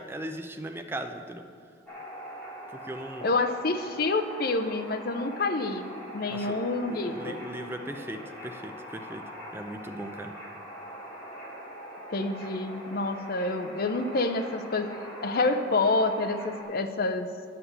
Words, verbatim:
ela existir na minha casa, entendeu? Porque eu não... Eu assisti o filme, mas eu nunca li nenhum Nossa, livro. O livro é perfeito, perfeito, perfeito. É muito bom, cara. Entendi. Nossa, eu, eu não tenho essas coisas. Harry Potter, essas... essas...